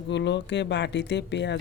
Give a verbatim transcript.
গুলোকে বাটিতে পেঁয়াজ